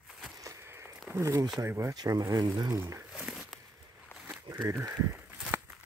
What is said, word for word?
We're going to say, well, that's from an unknown critter.